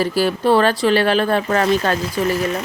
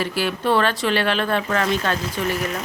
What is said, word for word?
তো ওরা চলে গেল, তারপর আমি কাজে চলে গেলাম।